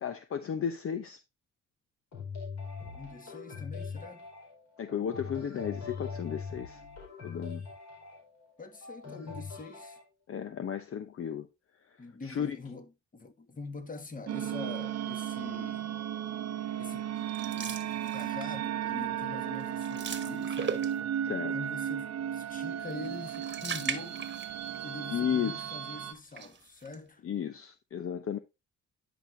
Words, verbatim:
Cara, acho que pode ser um D seis. Um D seis também, será? É que o outro foi um D dez, esse aí pode ser um D seis. Tô dando. Pode ser, então, um D seis. É, é mais tranquilo. Eu, Shuriken. Vou, vou, vamos botar assim, ó. Essa, esse, esse cajado, ele tem mais ou menos assim. Certo. Quando você estica ele, ele fica com um gol que ele vai fazer esse salto, certo? Isso, exatamente.